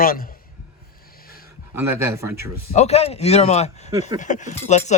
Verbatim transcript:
Run. I'm not that adventurous. Okay, neither am I. Let's. Uh,